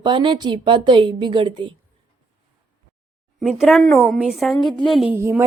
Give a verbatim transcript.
पाण्याची पातळी बिघडते. मित्रांनो, मी सांगितलेली ही